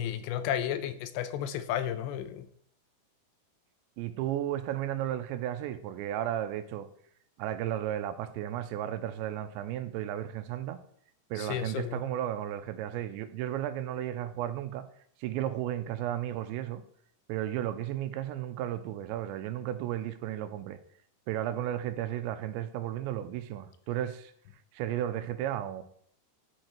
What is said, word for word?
Y creo que ahí está es como ese fallo, ¿no? ¿Y tú estás mirándolo el G T A seis? Porque ahora, de hecho, ahora que es lo de la pasta y demás, se va a retrasar el lanzamiento y la Virgen Santa, pero la Sí, gente eso. está como loca con lo del G T A seis. Yo, yo es verdad que no lo llegué a jugar nunca, sí que lo jugué en casa de amigos y eso, pero yo lo que es en mi casa nunca lo tuve, ¿sabes? O sea, yo nunca tuve el disco ni lo compré. Pero ahora con el G T A seis la gente se está volviendo loquísima. ¿Tú eres seguidor de G T A o...?